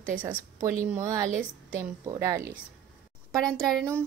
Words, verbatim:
hipótesis polimodales temporales. Para entrar en un